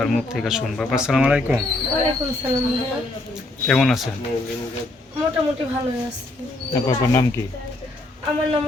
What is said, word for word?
আর মুখ থেকে শুনবো। আসসালামু আলাইকুম। ওয়ালাইকুম আসসালাম। কেমন আছেন? মোটামুটি ভালো আছি। আপনার নাম কি? আমার নাম